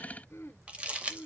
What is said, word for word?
(no speech)